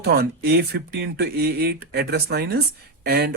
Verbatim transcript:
on A fifteen to A eight address lines and